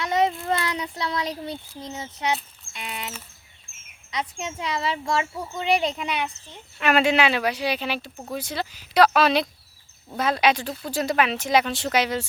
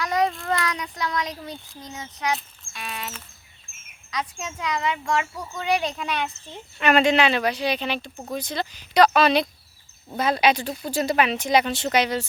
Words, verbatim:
Hello everyone, assalamu alaikum, it's me Nusrat and আজকে আছে আবার বড় পুকুরের এখানে আসছি। আমাদের নানু বাসার এখানে একটা পুকুর ছিল, এটা অনেক ভালো, এতটুকু পর্যন্ত পানি ছিল, এখন শুকাই ফেলছে।